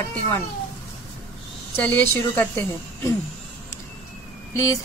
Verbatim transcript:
Thirty one. चलिए शुरू करते हैं। प्लीज